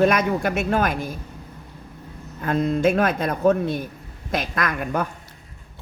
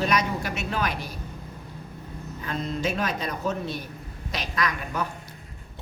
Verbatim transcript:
เวลาอยู่กับเด็กน้อยนี่อันเด็กน้อยแต่ละคนนี่แตกต่างกันบ่